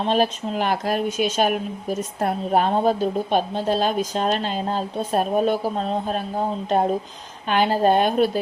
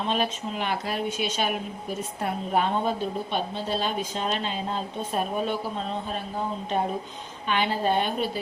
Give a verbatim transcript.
రామలక్ష్మణుల ఆకార విశేషాలను వివరిస్తాను. రామభద్రుడు పద్మదళ విశాల నయనాలతో సర్వలోక మనోహరంగా ఉంటాడు. ఆయన దయాహృదయ